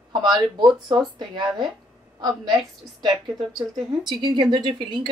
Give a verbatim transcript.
हमारे both sauce तैयार है। अब नेक्स्ट स्टेप की तरफ चलते हैं। चिकन के अंदर जो फिलिंग